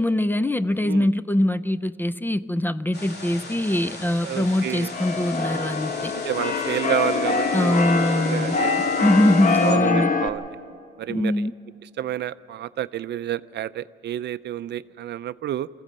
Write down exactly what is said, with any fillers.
ఉన్నాయి గానీ హ్మ్. అడ్వర్టైజ్‌మెంట్‌లు కొంచెం అటు ఇటు చేసి కొంచెం అప్‌డేటెడ్ చేసి ఆహ్, ప్రమోట్ ఓకే. చేసుకుంటూ ఉన్నారు అంతే. ఓకే. వాళ్ళకి సేల్ గావాలి గాబట్టి అవునవును. చేస్తున్నట్టుగా చేశారు. బాగుందండి. అవునండి. బాగుంది. మరి మరి హ్మ్. మీకిష్టమైన పాత టెలివిజన్ యాడ్ ఏదైతే ఉంది అని అన్నప్పుడు